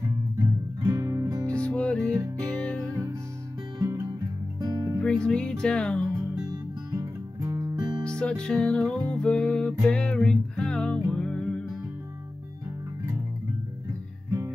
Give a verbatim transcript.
just what it is that brings me down. Such an overbearing power.